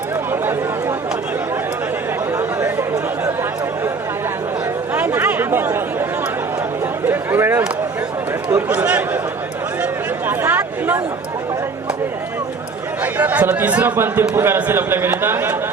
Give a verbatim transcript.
Madam चला तिसरा पंच पुकार असेल आपल्याकरिता.